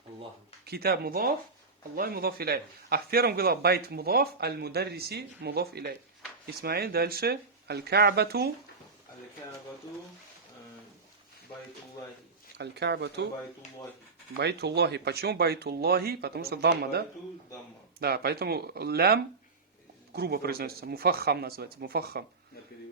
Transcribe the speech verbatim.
الله. كتاب مضاف، الله مضاф иляй. А в первом было байт мудаф, аль-мударриси мудаф иляй. Исмаил, дальше. Аль-Ка'бату. Аль-Ка'бату байтуллахи. Аль-Ка'бату байтуллахи. Байтуллахи. Почему байтуллахи? Потому что дамма, да? Да, поэтому лям грубо произносится. Муфаххам называется. Муфаххам.